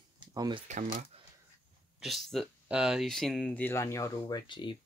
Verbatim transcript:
I'll move the camera. Just that uh, you've seen the lanyard already,